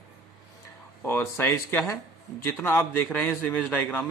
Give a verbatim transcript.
और साइज क्या है, जितना आप देख रहे हैं इस इमेज डायग्राम में